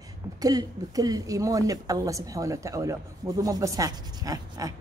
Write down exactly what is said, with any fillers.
بكل بكل ايمان بالله سبحانه وتعالى، موضوع مو بس ها ها ها